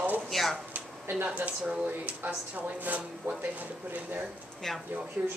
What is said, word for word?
Yeah. And not necessarily us telling them what they had to put in there. Yeah. You know, here's